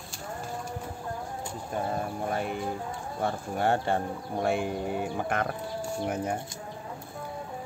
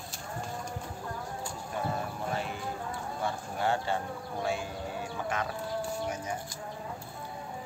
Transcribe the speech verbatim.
sudah mulai keluar bunga dan mulai mekar bunganya.